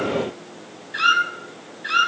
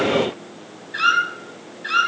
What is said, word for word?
(no speech)